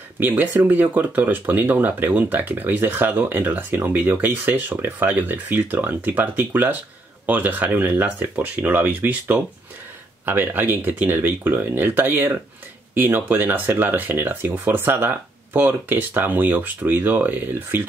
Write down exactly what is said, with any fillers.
Bien, voy a hacer un vídeo corto respondiendo a una pregunta que me habéis dejado en relación a un vídeo que hice sobre fallos del filtro antipartículas. Os dejaré un enlace por si no lo habéis visto. A ver, alguien que tiene el vehículo en el taller y no pueden hacer la regeneración forzada porque está muy obstruido el filtro